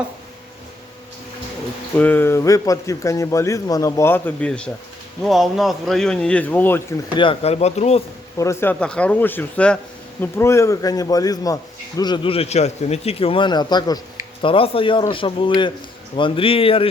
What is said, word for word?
випадків канібалізму набагато більше. Ну а в нас в районі є Володькін, Хряк, Альбатрос, поросята хороші, все. Ну прояви канібалізму дуже-дуже часті. Не тільки в мене, а також в Тараса Яроша були, в Андрія